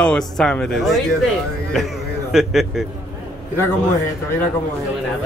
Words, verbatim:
Oh, what time it is. Mira cómo es esto, mira cómo es esto.